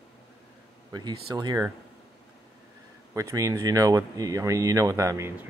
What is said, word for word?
But he's still here. Which means, you know what, I mean, you know what that means.